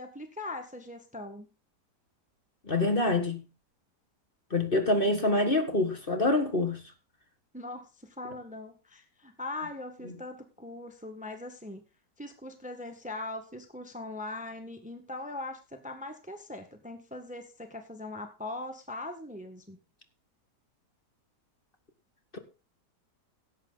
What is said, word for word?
aplicar essa gestão. É verdade. Por- Eu também sou Maria Curso, adoro um curso. Nossa, fala não. Ai, eu fiz tanto curso, mas assim, fiz curso presencial, fiz curso online, então eu acho que você tá mais que certa. Tem que fazer, se você quer fazer um após, faz mesmo.